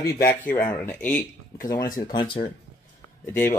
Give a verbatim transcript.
I'll be back here around eight because I want to see the concert. The day